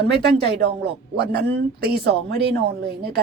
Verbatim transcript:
มันไม่ตั้งใจดองหรอกวันนั้นตีสองไม่ได้นอนเลยในการ